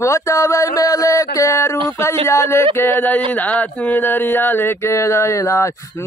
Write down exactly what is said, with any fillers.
पोतवे में लेके रुपया लेके जाइला चुनरिया लेके जाइला।